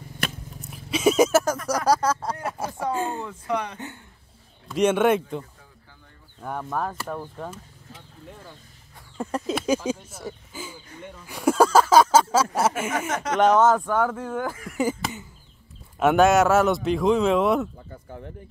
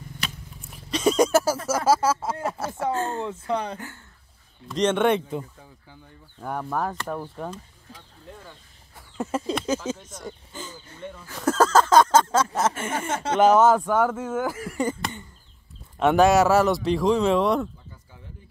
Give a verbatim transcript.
Bien recto. Nada más está buscando. Más culebras. La va a asar, dice. Anda a agarrar los pijuy mejor.